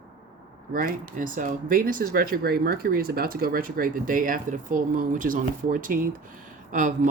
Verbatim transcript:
right? And so Venus is retrograde. Mercury is about to go retrograde the day after the full moon, which is on the fourteenth of